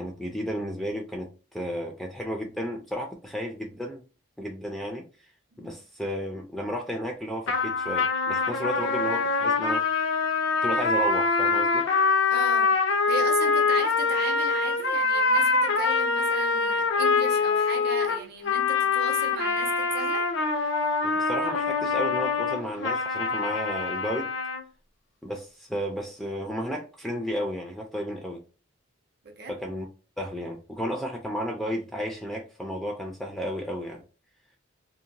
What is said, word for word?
كانت جديدة بالنسبة لي، وكانت آه، كانت حلوة جدا بصراحة. كنت خايف جدا جدا يعني. بس آه، لما رحت هناك اللي هو فكيت شوية، بس في نفس الوقت برضه اللي هو كنت حاسس إن أنا طول الوقت عايز أروح. فاهم قصدي؟ اه، هي اصلا كنت عارف تتعامل عادي؟ يعني الناس بتتكلم مثلا انجليش او حاجة، يعني ان انت تتواصل مع الناس كانت سهلة؟ بصراحة ما احتجتش قوي إن أنا أتواصل مع الناس عشان كان معايا الجايد. بس آه، بس آه، هما هناك فريندلي قوي يعني، هناك طيبين قوي. بجد؟ فكان سهل يعني، وكمان أصلا إحنا كان معانا جايد عايش هناك، فالموضوع كان سهل قوي قوي يعني.